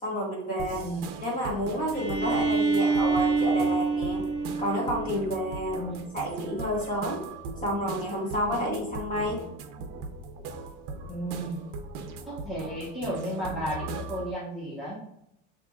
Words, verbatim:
Xong rồi mình về, nếu mà muốn thì mình có thể đi dạo chợ Đà Lạt nè. Còn nếu không thì về dậy nghỉ ngơi sớm, xong rồi ngày hôm sau có thể đi săn mây. Ừ. Thế kiểu trên bà bà định cho tôi đi ăn gì đấy?